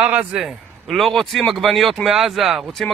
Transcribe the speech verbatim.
הזה לא רוצים עגבניות מעזה, רוצים